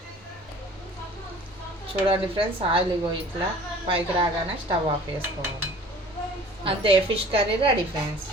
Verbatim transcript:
చూడండి friends, oil ఇగో ఇట్లా పైకి రాగానే స్టవ్ ఆఫ్ చేసుకోవాలి. అంతే, ఫిష్ కర్రీ రెడీ ఫ్రెండ్స్.